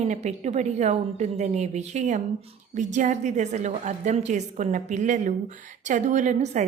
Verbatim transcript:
అయిన పెట్టుబడిగా ఉంటుందనే విషయం విద్యార్థి దశలో అర్థం చేసుకున్న పిల్లలు చదువులను సరి